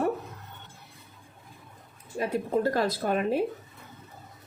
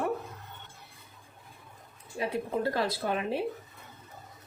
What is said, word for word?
ఇలా తిప్పుకుంటూ కాల్చుకోవాలండి.